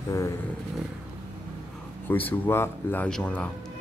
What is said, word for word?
euh, recevoir l'argent là.